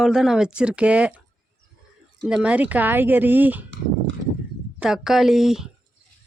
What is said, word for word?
அவ்வளோதான் நான் வச்சுருக்கேன். இந்த மாதிரி காய்கறி, தக்காளி,